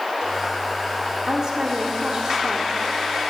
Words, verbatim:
Unscrewing cache start.